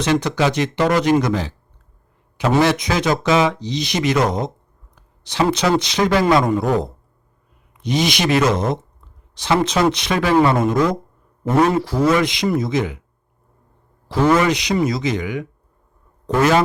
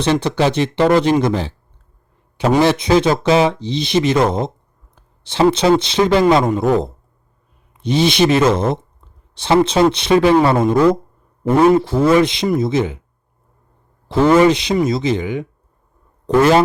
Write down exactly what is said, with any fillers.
퍼센트까지 떨어진 금액, 경매 최저가 이십일억 삼천칠백만 원으로 이십일억 삼천칠백만 원으로 오는 구월 십육일 구월 십육일 고양